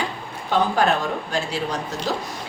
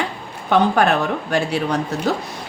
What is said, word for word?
ಪಂಪರವರು ಬರೆದಿರುವಂಥದ್ದು.